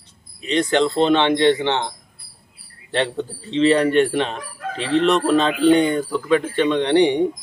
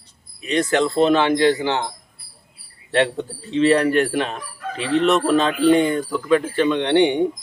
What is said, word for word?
A cell phone on చేసినా లేకపోతే TV on చేసినా టీవీలో కొన్నాటిని తొక్కిపెట్టచ్చేమో కానీ